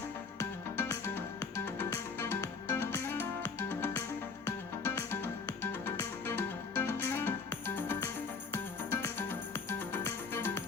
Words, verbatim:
(no speech)